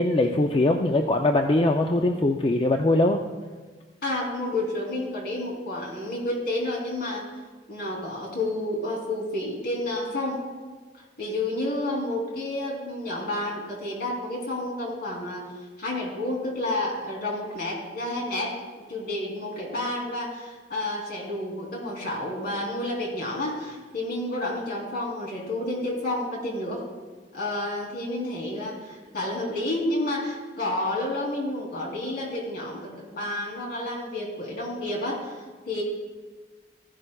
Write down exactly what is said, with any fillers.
Nên lấy phụ phí không? Những cái quán mà bạn đi họ có thu thêm phụ phí để bạn ngồi lâu không? À, một buổi trước mình có đi một quán mình quên tên rồi, nhưng mà nó có thu uh, phụ phí tiền uh, phòng. Ví dụ như một cái nhóm bạn có thể đặt một cái phòng tầm khoảng uh, hai mét vuông, tức là rộng một mét, dài hai mét, chủ để một cái bàn và uh, sẽ đủ tầm khoảng sáu bạn ngồi làm việc nhóm á, thì mình vô đó mình chọn phòng, nó sẽ thu tiền tiền phòng và tiền nước. Ờ, thì mình thấy là khá là hợp lý. Nhưng mà có lâu lâu mình cũng có đi làm việc nhóm với các bạn hoặc là làm việc với đồng nghiệp á, thì